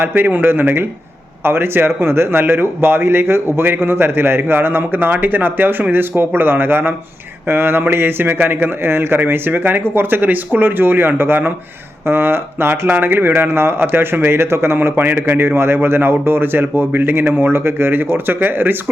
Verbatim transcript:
താല്പര്യമുണ്ടെന്നുണ്ടെങ്കിൽ അവർ ചേർക്കുന്നത് നല്ലൊരു ഭാവിയിലേക്ക് ഉപകരിക്കുന്ന തരത്തിലായിരിക്കും. കാരണം നമുക്ക് നാട്ടിൽ തന്നെ അത്യാവശ്യം ഇത് സ്കോപ്പുള്ളതാണ്. കാരണം നമ്മൾ ഈ എ സി മെക്കാനിക്ക് എനിക്കറിയാം, എ സി മെക്കാനിക്ക് കുറച്ചൊക്കെ റിസ്ക് ഉള്ളൊരു ജോലിയാണ് കേട്ടോ. കാരണം നാട്ടിലാണെങ്കിലും ഇവിടെയാണ് അത്യാവശ്യം വെയിലത്തൊക്കെ നമ്മൾ പണിയെടുക്കേണ്ടി വരും. അതേപോലെ തന്നെ ഔട്ട്ഡോർ ചിലപ്പോൾ ബിൽഡിങ്ങിൻ്റെ മുകളിലൊക്കെ കയറി കുറച്ചൊക്കെ റിസ്ക്